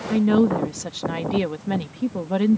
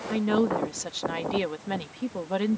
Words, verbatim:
I know there is such an idea with many people, but in